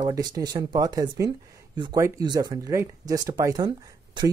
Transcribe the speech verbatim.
our destination path has been quite user friendly, right? Just a Python three